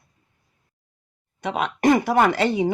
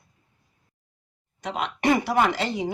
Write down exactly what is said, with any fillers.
طبعًا طبعًا أي